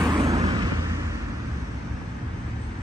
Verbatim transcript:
(no speech)